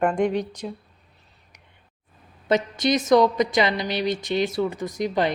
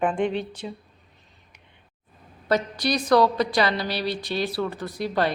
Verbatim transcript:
ਸੂਟਾਂ ਦੇ ਵਿੱਚ। ਪੱਚੀ ਸੌ ਪਚਾਨਵੇਂ ਵਿੱਚ ਇਹ ਸੂਟ ਤੁਸੀਂ ਬਾਈ